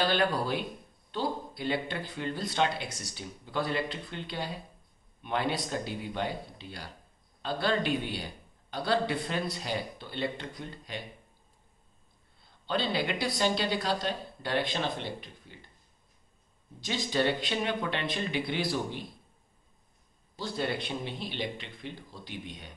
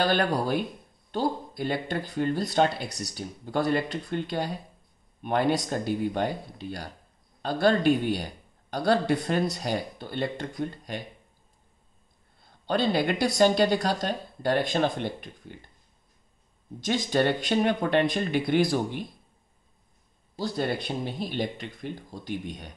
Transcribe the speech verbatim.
अलग हो गई तो electric field will start existing, because electric field क्या है, माइनस का D we by D R. अगर डी वी है, अगर डिफरेंस है तो इलेक्ट्रिक फील्ड है। और ये नेगेटिव साइन क्या दिखाता है, डायरेक्शन ऑफ इलेक्ट्रिक फील्ड। जिस डायरेक्शन में पोटेंशियल डिक्रीज होगी उस डायरेक्शन में ही इलेक्ट्रिक फील्ड होती भी है।